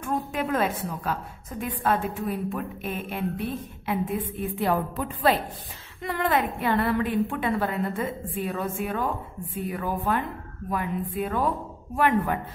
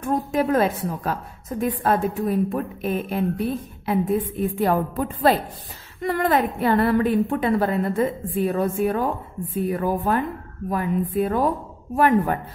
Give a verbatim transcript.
Truth table വരച്ച് നോക്കാം. So this are the two input A and B and this is the output Y. നമ്മൾ വരയ്ക്കുകയാണ്. നമ്മുടെ input എന്ന് പറയുന്നത് zero zero zero one one zero one one.